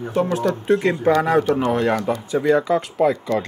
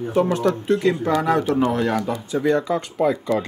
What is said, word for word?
tuommoista tykinpää näytönohjainta. Se vie kaksi paikkaa.